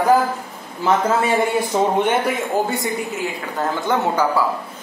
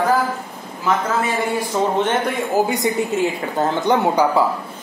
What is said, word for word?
ज्यादा मात्रा में अगर ये स्टोर हो जाए तो ये ओबेसिटी क्रिएट करता है, मतलब मोटापा।